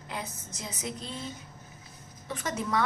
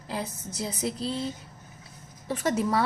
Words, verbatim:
ऐस जैसे कि उसका दिमाग